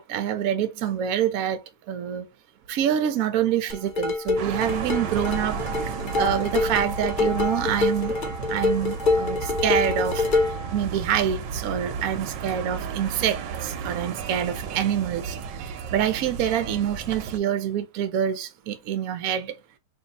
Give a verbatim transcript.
I have read it somewhere that uh, fear is not only physical. So we have been grown up uh, with the fact that you know I'm I'm uh, scared of maybe heights, or I'm scared of insects, or I'm scared of animals. But I feel there are emotional fears which triggers i- in your head